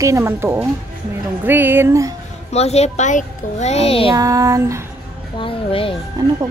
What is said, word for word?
Okay naman to. Mayroong green. Mosipay ko eh. Ayan. Ano pa